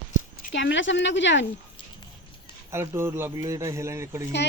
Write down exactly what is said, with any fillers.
camera সামনে কো যাওনি আর তো লাভ এটা হেলাইন রেকর্ডিং